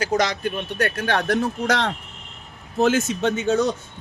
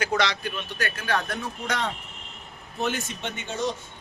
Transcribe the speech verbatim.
ಕೂಡ ಆಗ್ತಿರುವಂಥದ್ದು. ಯಾಕಂದರೆ ಅದನ್ನು ಕೂಡ ಪೊಲೀಸ್ ಸಿಬ್ಬಂದಿಗಳು